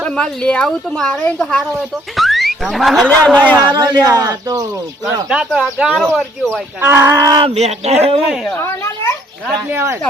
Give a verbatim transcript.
મારે લે આવું તો મારે તો હારો હોય તો લે ભાઈ હારો લે તો કડા તો અગારો વર્ગ્યો હોય આ મે કહે આ ના લે ગાત લે આવે